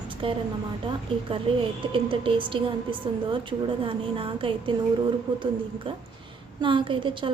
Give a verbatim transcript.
అన్నమాట. ఈ కర్రీ అయితే ఎంత టేస్టీగా అనిపిస్తుందో చూడగానే నాకైతే నోరు ఊరిపోతుంది. ఇంకా నాకైతే చాలా